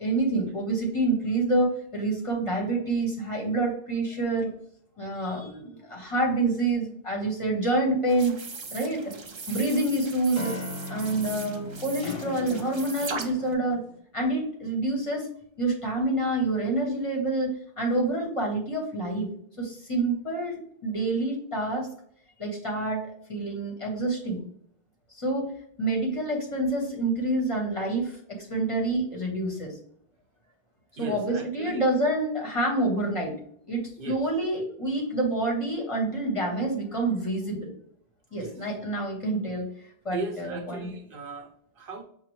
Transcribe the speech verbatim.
anything. Obesity increase the risk of diabetes, high blood pressure, um, heart disease, as you said, joint pain, right, breathing issues, and uh, cholesterol, hormonal disorder. And it reduces your stamina, your energy level, and overall quality of life. So simple daily tasks like start feeling exhausting. So medical expenses increase and life expectancy reduces. So Yes, obesity actually, doesn't harm overnight. It yes. slowly weak the body until damage become visible. Yes, Yes. ni- now you can tell what Yes, uh, you want. actually, uh, how